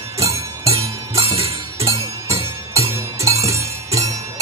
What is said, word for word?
(no speech)